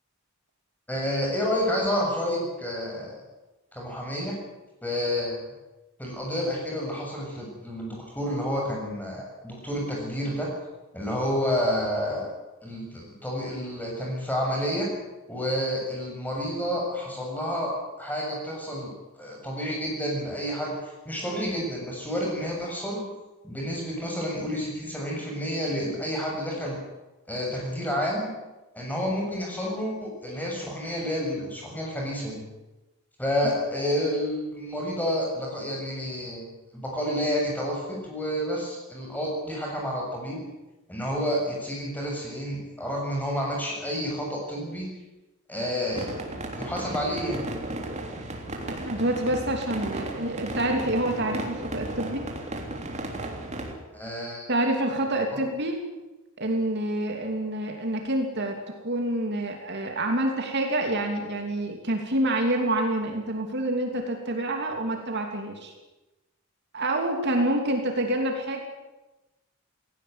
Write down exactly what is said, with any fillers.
آه، ايه رأيك؟ عايز اعرف رأيك آه، كمحامية في في القضية الأخيرة اللي حصلت لل- للدكتور اللي هو كان آه، دكتور التخدير ده، اللي هو آه، الطبيب اللي كان في عملية، والمريضة حصل لها حاجة بتحصل آه، طبيعي جدا لأي حد. مش طبيعي جدا، بس وارد إن هي تحصل بنسبة مثلا نقول ستين سبعين في المية لأي حد دخل آه، تخدير عام، ان هو ممكن يحصل له اللي هي السخونيه، اللي هي السخونيه الخبيثه دي. فالمريضه لق- يعني البقاء لله يعني توفت، وبس القاضي حكم على الطبيب ان هو يتسجن ثلاث سنين، رغم ان هو ما عملش اي خطأ طبي آه، يحاسب عليه يعني. دلوقتي بس عشان انت عارف ايه هو تعريف الخطأ الطبي. اه. تعريف الخطأ آه، الطبي ان ان انك انت تكون آه، عملت حاجة، يعني يعني كان في معايير معينة انت المفروض ان انت تتبعها وما اتبعتهاش، او كان ممكن تتجنب حاجة.